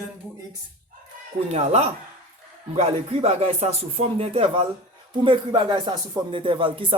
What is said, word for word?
pour x. Kounya là, m'gal écrit bagay ça sous forme d'intervalle. Pour m'écrire bagay ça sous forme d'intervalle, qui ça